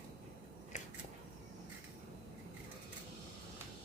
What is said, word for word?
(no speech)